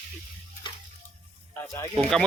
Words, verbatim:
Kung kamu